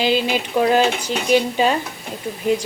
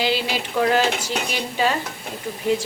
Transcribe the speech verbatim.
marinate করা চিকেনটা একটু ভেজে